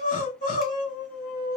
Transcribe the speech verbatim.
(no speech)